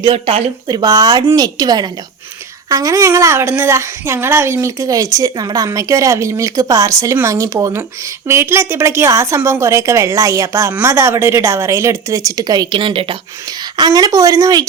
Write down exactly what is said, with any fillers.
Video ഇട്ടാലും ഒരുപാട് net വേണമല്ലോ. അങ്ങനെ ഞങ്ങൾ അവിടെ നിന്നതാ ഞങ്ങൾ അവിൽ മിൽക്ക് കഴിച്ച് നമ്മുടെ അമ്മയ്ക്ക് ഒരു അവിൽ മിൽക്ക് പാർസലും വാങ്ങി പോന്നു. വീട്ടിലെത്തിയപ്പോഴേക്കും ആ സംഭവം കുറേയൊക്കെ വെള്ളമായി. അപ്പോൾ അമ്മ അത് അവിടെ ഒരു ഡവറയിൽ എടുത്ത് വെച്ചിട്ട് കഴിക്കുന്നുണ്ട് കേട്ടോ. അങ്ങനെ പോരുന്ന വഴിക്ക്